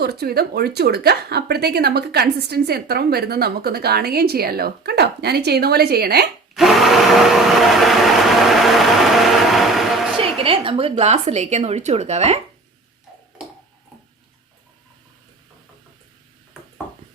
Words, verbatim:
കുറച്ച് വീതം ഒഴിച്ചു കൊടുക്കുക. അപ്പോഴത്തേക്ക് നമുക്ക് കൺസിസ്റ്റൻസി എത്രയും വരുന്നത് നമുക്കൊന്ന് കാണുകയും ചെയ്യാമല്ലോ. കണ്ടോ, ഞാൻ ഈ ചെയ്യുന്ന പോലെ ചെയ്യണേ. ഷേക്കിനെ നമുക്ക് ഗ്ലാസ്സിലേക്ക് ഒന്ന് ഒഴിച്ചു കൊടുക്കാവേ.